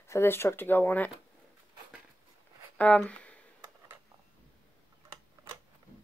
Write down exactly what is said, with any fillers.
for this truck to go on it. Um...